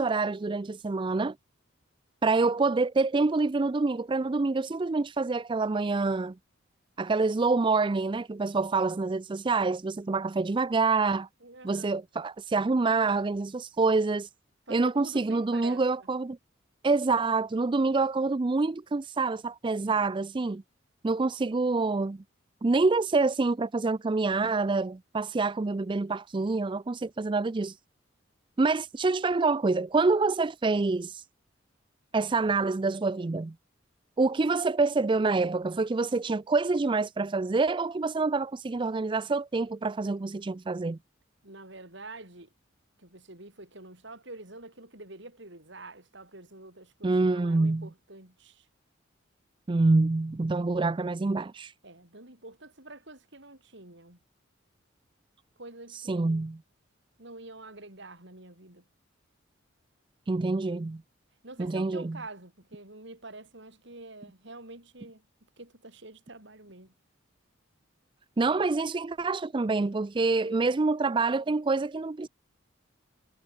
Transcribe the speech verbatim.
horários durante a semana para eu poder ter tempo livre no domingo, para no domingo eu simplesmente fazer aquela manhã, aquela slow morning, né, que o pessoal fala assim nas redes sociais, você tomar café devagar, você se arrumar, organizar suas coisas. Eu não consigo, no domingo eu acordo... Exato, no domingo eu acordo muito cansada, sabe, pesada, assim, não consigo nem descer, assim, para fazer uma caminhada, passear com meu bebê no parquinho, eu não consigo fazer nada disso. Mas deixa eu te perguntar uma coisa, quando você fez essa análise da sua vida, o que você percebeu na época foi que você tinha coisa demais para fazer ou que você não estava conseguindo organizar seu tempo para fazer o que você tinha que fazer? Na verdade, o que eu percebi foi que eu não estava priorizando aquilo que deveria priorizar, eu estava priorizando outras coisas que não eram Hum, importantes. hum. Então o buraco é mais embaixo. É, dando importância para coisas que não tinham, coisas que Sim, não iam agregar na minha vida. entendi, Não sei se é o teu entendi. caso, porque me parece mais que é realmente porque tu tá cheia de trabalho mesmo. Não, mas isso encaixa também, porque mesmo no trabalho tem coisa que não